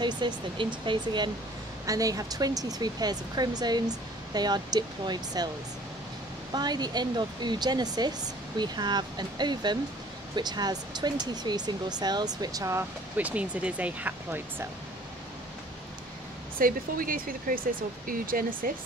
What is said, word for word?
mitosis, then interphase again, and they have twenty-three pairs of chromosomes. They are diploid cells. By the end of oogenesis, we have an ovum which has twenty-three single cells, which are which means it is a haploid cell. So before we go through the process of oogenesis,